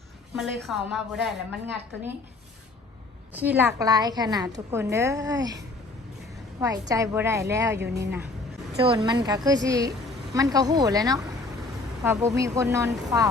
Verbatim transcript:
มันเลยเข้ามาบ่ได้แล้วมันงัดตัวนี้ขี้หลากหลายขนาดทุกคนเด้อไหวใจบ่ได้แล้วอยู่นี่นะโจรมันก็คือสิมันก็หู้แล้วเนาะว่าบ่มีคนนอนเฝ้า